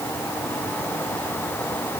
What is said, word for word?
(no speech)